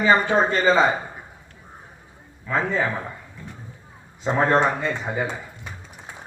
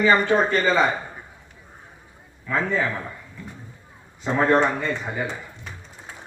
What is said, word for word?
आमच्यावर केलेला आहे, मान्य आहे आम्हाला, समाजावर अन्याय झालेला आहे.